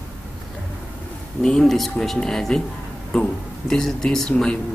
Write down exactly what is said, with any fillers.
name this question as a two. This is this is my